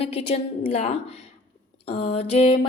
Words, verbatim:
किचनला जे